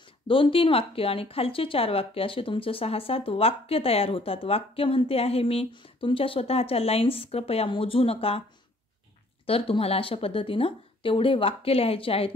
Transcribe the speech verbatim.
दोन तीन वाक्य आणि खालचे चार वाक्य असे तुमचं सहा सात वाक्य तयार होतात. वाक्य म्हणते आहे मी, तुमच्या स्वतःच्या लाईन्स कृपया मोजू नका. तर तुम्हाला अशा पद्धतीनं तेवढे वाक्य लिहायचे आहेत.